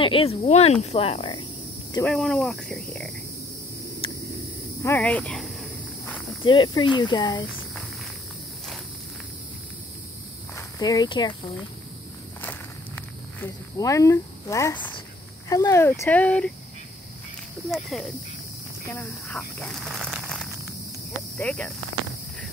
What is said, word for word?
There is one flower. Do I want to walk through here? Alright. I'll do it for you guys. Very carefully. There's one last... Hello, Toad! Look at that Toad. It's gonna hop again. Yep, there it goes.